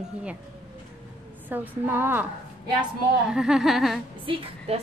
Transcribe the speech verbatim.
here. So small. Yeah, small. See, the